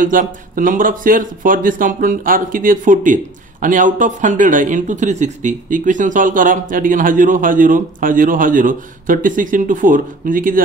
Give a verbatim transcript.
तर number of shares for this component R किती आहेत फोर्टी आहेत आणि आउट ऑफ हंड्रेड आहे into three sixty equation solve करा. या ठिकाणी हा झिरो हा झिरो हा झिरो हा zero thirty six into four म्हणजे किती